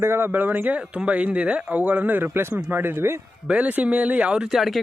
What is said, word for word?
ಗಿಡಗಳ ಬೆಳವಣಿಗೆ ತುಂಬ ಹಿಂದಿದೆ, ಅವುಗಳನ್ನು ರಿಪ್ಲೇಸ್ಮೆಂಟ್ ಮಾಡಿದ್ವಿ. ಬಯಲು ಸೀಮೆಯಲ್ಲಿ ಯಾವ ರೀತಿ ಅಡಿಕೆ